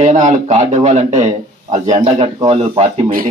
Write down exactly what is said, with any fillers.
వాళ్ళకి కార్డు ఇవ్వాలంటే వాళ్ళు జెండా కట్టుకోవాలి, పార్టీ మీటింగ్